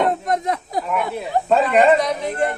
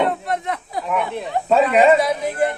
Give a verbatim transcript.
பாருங்க.